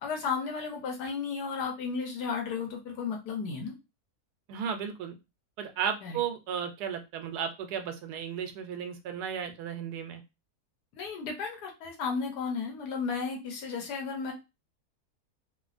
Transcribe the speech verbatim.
अगर सामने वाले को पता ही नहीं है और आप इंग्लिश झाड़ रहे हो तो फिर कोई मतलब नहीं है ना। हाँ, बिल्कुल। पर आपको करेक्ट। अ, क्या लगता है मतलब आपको क्या पसंद है इंग्लिश में फीलिंग्स करना या ज़्यादा हिंदी में? नहीं डिपेंड करता है सामने कौन है, मतलब मैं किससे जैसे अगर मैं